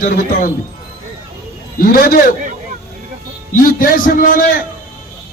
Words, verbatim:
జరుగుతా ఉంది. ఈరోజు ఈ దేశంలోనే